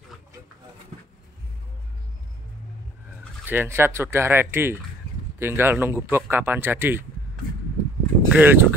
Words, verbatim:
Genset sudah ready, tinggal nunggu box kapan jadi. Grill juga